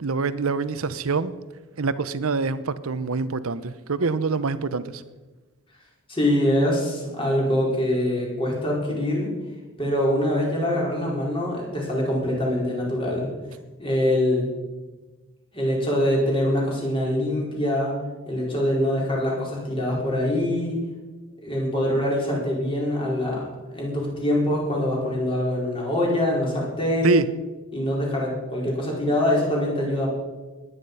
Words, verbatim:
La, or- la organización en la cocina es un factor muy importante. Creo que es uno de los más importantes. Sí, es algo que cuesta adquirir, pero una vez ya la agarras en la mano, te sale completamente natural. El, el hecho de tener una cocina limpia, el hecho de no dejar las cosas tiradas por ahí, en poder organizarte bien a la, en tus tiempos cuando vas poniendo algo en una olla, en una sartén, Sí, y no dejar cualquier cosa tirada, eso también te ayuda